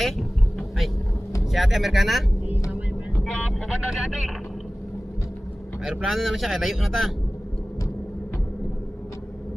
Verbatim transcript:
Ay, si Ate Amerikana? Si Mama Amerikana. Pupunta si Ate. Aeroplano naman siya, kaya layo na ta.